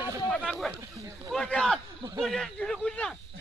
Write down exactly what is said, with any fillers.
Aku. Kunyat. Kunyat.